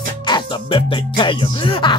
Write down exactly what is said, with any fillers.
That's the myth they tell you. I